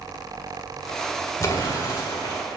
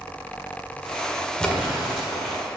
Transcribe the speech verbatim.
(no speech)